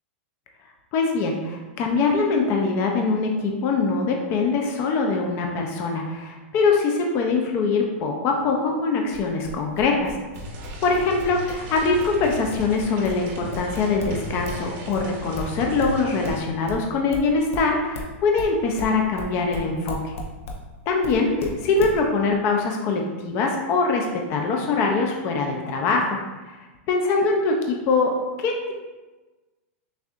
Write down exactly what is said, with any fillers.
Pues bien, cambiar la mentalidad en un equipo no depende solo de una persona, pero sí se puede influir poco a poco con acciones concretas. Por ejemplo, abrir conversaciones sobre la importancia del descanso o reconocer logros relacionados con el bienestar puede empezar a cambiar el enfoque. También sirve proponer pausas colectivas o respetar los horarios fuera del trabajo. Pensando en tu equipo, ¿qué